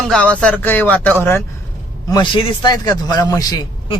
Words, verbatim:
गावासारखं हे वातावरण. म्हशी दिसतायत का तुम्हाला? म्हशी